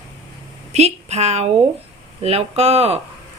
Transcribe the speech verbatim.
พริกเผาแล้วก็